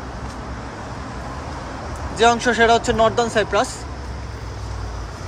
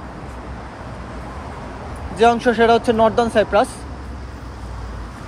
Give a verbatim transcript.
যে অংশ সেটা হচ্ছে নর্দার্ন সাইপ্রাস।